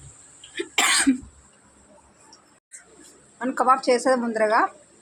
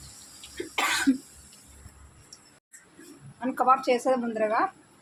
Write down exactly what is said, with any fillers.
మనం కబాబ్ చేసే ముందరగా